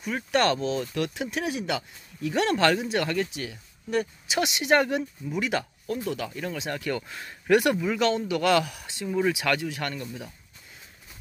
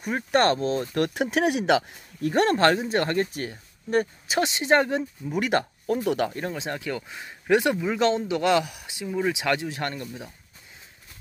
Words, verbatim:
굵다, 뭐 더 튼튼해진다, 이거는 밝은제가 하겠지. 근데 첫 시작은 물이다, 온도다, 이런 걸 생각해요. 그래서 물과 온도가 식물을 좌지우지하는 겁니다.